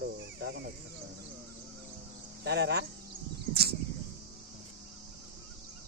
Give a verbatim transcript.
సరేరా